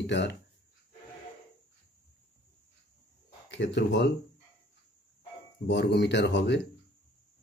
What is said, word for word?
Metre ক্ষেত্রফল বর্গমিটার হবে।